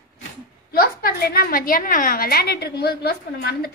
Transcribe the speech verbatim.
Close பண்ணலன்னா மத்தியானம் நான் விளையாண்டுட்டு இருக்கும்போது க்ளோஸ் பண்ண மறந்துட்டேன்.